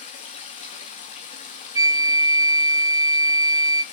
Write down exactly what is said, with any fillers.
(no speech)